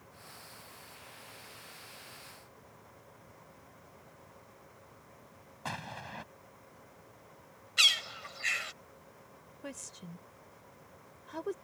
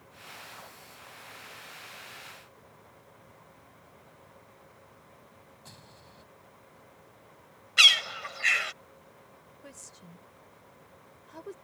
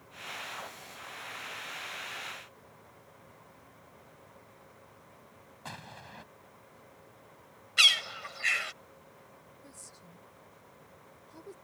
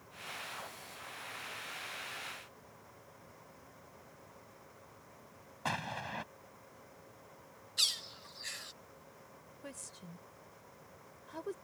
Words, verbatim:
Question. How would